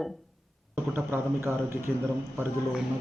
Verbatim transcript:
కొట్ట ప్రాథమిక ఆరోగ్య కేంద్రం పరిధిలో ఉన్న